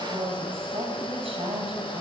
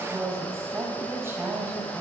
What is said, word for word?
was expecting a challenge